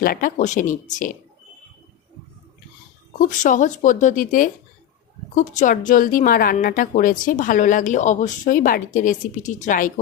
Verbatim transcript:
মশলাটা কষে নিচ্ছে। খুব সহজ পদ্ধতিতে খুব চটজলদি মা রান্নাটা করেছে। ভালো লাগলে অবশ্যই বাড়িতে রেসিপিটি ট্রাই